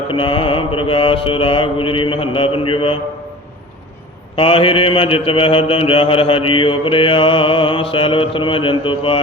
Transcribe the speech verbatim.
ਨਾ ਪ੍ਰਗਾਸ ਰਾਗ ਗੁਜਰੀ ਮਹੱਲਾ ਪੰਜਵਾ। ਆਹਿਰੇ ਮੈਂ ਜਿਤ ਵਹਿ ਹਰਦਮ ਜਾ ਹਰ ਹਾਜੀਓ ਪ੍ਰਿਆ ਸੈਲਵਥਨ ਮੈਂ ਜੰਤੂ ਪਾ